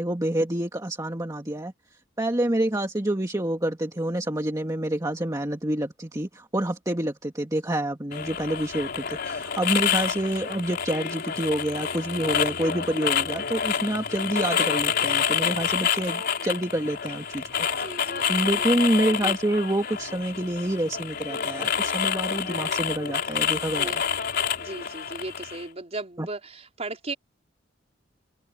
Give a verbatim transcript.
को बेहद ही एक आसान बना दिया है। पहले मेरे ख़्याल से जो विषय हुआ करते थे उन्हें समझने में मेरे ख़्याल से मेहनत भी लगती थी और हफ़्ते भी लगते थे, देखा है आपने जो पहले विषय होते थे। अब मेरे ख़्याल से अब जो चैट जीपीटी हो गया, कुछ भी हो गया, कोई भी प्रयोग हो गया तो उसमें आप जल्दी याद कर लेते हैं, तो मेरे ख़्याल से बच्चे जल्दी कर लेते हैं उस चीज़ को। लेकिन मेरे ख़्याल से वो कुछ समय के लिए ही रह सीमित रहता है, कुछ समय बाद वो दिमाग से निकल जाता है, देखा गया है। जी, जी, जी, ये तो सही ब जब पढ़ के